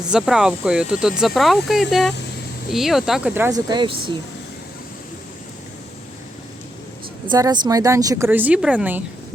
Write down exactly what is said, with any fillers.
з заправкою. Тут от заправка йде і отак одразу кей еф сі. Зараз майданчик розібраний.